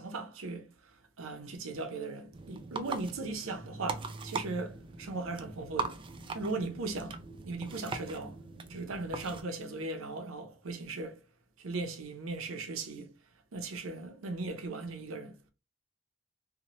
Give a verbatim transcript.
想法去，呃，你去结交别的人。你如果你自己想的话，其实生活还是很丰富的。但如果你不想，因为你不想社交，只是单纯的上课写作业，然后然后回寝室去练习面试实习，那其实那你也可以完全一个人。